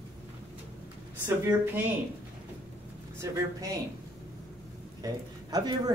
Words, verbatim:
Severe pain. Severe pain. Okay. Have you ever